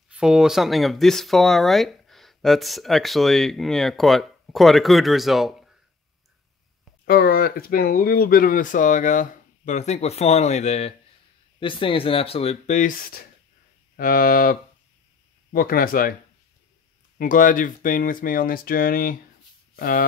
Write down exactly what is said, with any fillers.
For something of this fire rate, that's actually, you know, quite quite a good result. Alright, it's been a little bit of a saga, but I think we're finally there. This thing is an absolute beast. Uh, what can I say? I'm glad you've been with me on this journey. Uh,